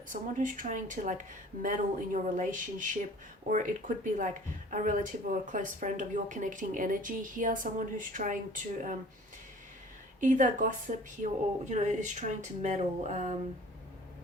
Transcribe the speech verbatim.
someone who's trying to like meddle in your relationship, or it could be like a relative or a close friend of your connecting energy here, someone who's trying to um, either gossip here or, you know, is trying to meddle. Um,